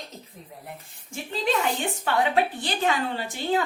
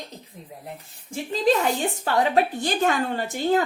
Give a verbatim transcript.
equivalent, जितनी भी highest power, but ये ध्यान होना चाहिए